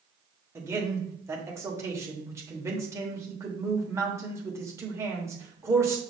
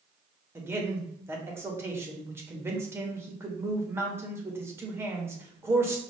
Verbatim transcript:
Again that exultation which convinced him he could move mountains with his two hands coursed